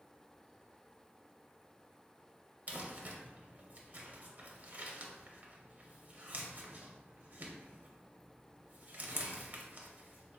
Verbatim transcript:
(no speech)